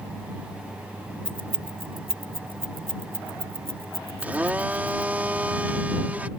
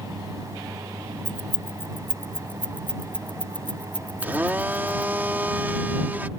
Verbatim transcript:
(no speech)